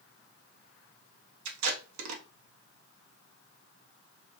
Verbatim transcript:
(no speech)